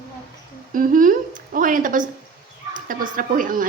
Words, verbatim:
Mhm. Okay na, tapos tapos trapuhin ang